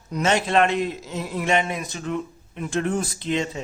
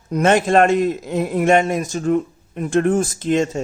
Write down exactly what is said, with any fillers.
नए खिलाड़ी इंग्लैंड ने इंट्रोड्यूस किए थे।